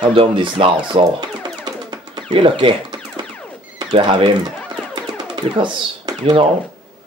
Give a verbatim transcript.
I've done this now, so you're lucky to have him, because, you know,